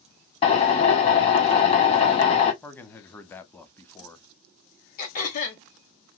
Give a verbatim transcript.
Hargan had heard that bluff before.